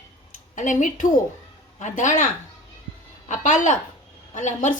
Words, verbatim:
અને મીઠું, આ ધાણા, આ પાલક અને મરચાં